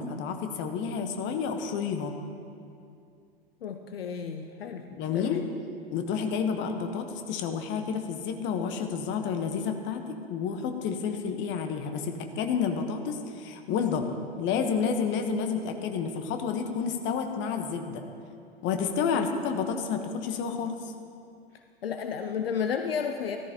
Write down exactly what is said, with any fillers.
هتعرفي تسويها يا سوريا ابشريها. اوكي، حلو. جميل. بتروحي جايبه بقى البطاطس تشوحيها كده في الزبده ورشه الزعتر اللذيذه بتاعتك، وحطي الفلفل ايه عليها، بس اتاكدي ان البطاطس والدبل لازم لازم لازم لازم تتاكدي ان في الخطوه دي تكون استوت مع الزبده. وهتستوي على فكره، البطاطس ما بتاخدش سوا خالص. لا لا، ما دام هي رفيع